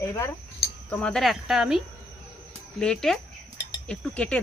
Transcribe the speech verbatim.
এবার তোমাদের একটা আমি প্লেটে একটু কেটে